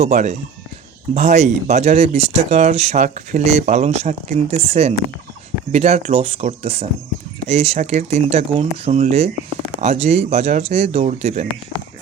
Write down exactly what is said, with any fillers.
পারে। ভাই, বাজারে বিশ টাকার শাক ফেলে পালং শাক কিনতেছেন, বিরাট লস করতেছেন। এই শাকের তিনটা গুণ শুনলে আজই বাজারে দৌড় দেবেন।